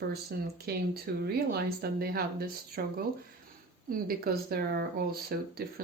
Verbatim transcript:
person came to realize that they have this struggle, because there are also different